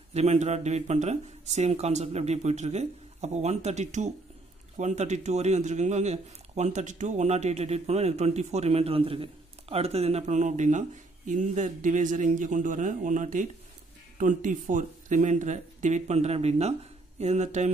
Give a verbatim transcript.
ரிமைண்டராக divide பண்ணுறேன். Same கான்செப்டில் எப்படியே போயிட்டுருக்கு. அப்போ one thirty two one thirty two வரையும் வந்துருக்குங்களா. அங்கே one thirty two one not எயிட்டில் டிவைட் பண்ணால் எனக்கு டுவெண்ட்டி ஃபோர் ரிமைண்டர் வந்திருக்கு. அடுத்தது என்ன பண்ணணும் அப்படின்னா இந்த டிவைசரை இங்கே கொண்டு வரேன். One not eight twenty four ரிமைண்டரை divide பண்ணுறேன் அப்படின்னா இந்த டைம்